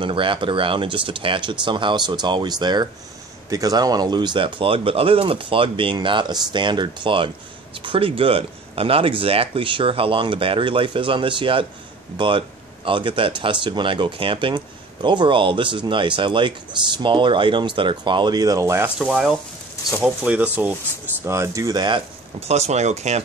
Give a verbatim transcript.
then wrap it around and just attach it somehow so it's always there, because I don't want to lose that plug. But other than the plug being not a standard plug, it's pretty good. I'm not exactly sure how long the battery life is on this yet, but I'll get that tested when I go camping. But overall, this is nice. I like smaller items that are quality that'll last a while, so hopefully this will uh, do that. And plus, when I go camping,